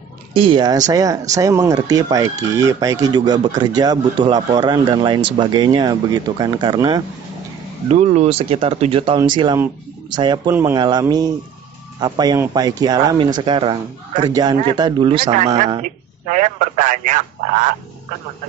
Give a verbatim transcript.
Iya, saya saya mengerti Pak Eki. Pak Eki juga bekerja, butuh laporan dan lain sebagainya begitu kan. Karena dulu sekitar tujuh tahun silam saya pun mengalami apa yang Pak Eki alamin sekarang. Kerjaan kita dulu sama. Saya bertanya, Pak, kan